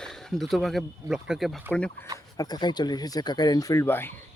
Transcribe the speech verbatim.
দুটো ভাগে ব্লগটাকে ভাগ করে নিই। আর কাকাই চলে এসেছে, কাকার এনফিল্ড বাই।